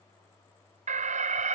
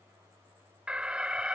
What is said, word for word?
(no speech)